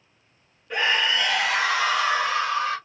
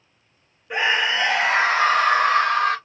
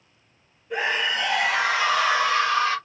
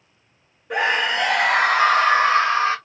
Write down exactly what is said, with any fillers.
(no speech)